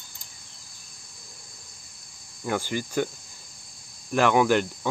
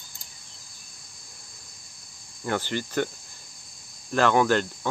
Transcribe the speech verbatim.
Et ensuite, la rondelle